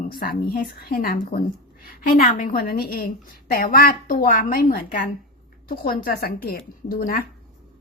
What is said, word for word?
สามีให้ให้นางเป็นคนให้นางเป็นคนนั้นนี่เองแต่ว่าตัวไม่เหมือนกันทุกคนจะสังเกตดูนะ